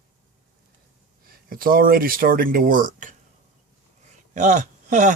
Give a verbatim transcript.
It's already starting to work. Ah, ha.